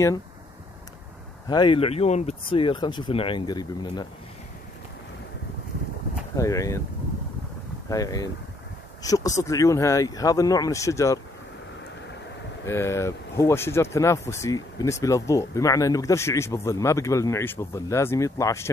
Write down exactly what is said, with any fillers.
هاي العيون بتصير، خلينا نشوف لنا عين قريبة مننا. هاي عين، هاي عين. شو قصة العيون هاي؟ هذا النوع من الشجر آه هو شجر تنافسي بالنسبة للضوء، بمعنى انه بيقدرش يعيش بالظل، ما بيقبل انه يعيش بالظل، لازم يطلع على الشمس.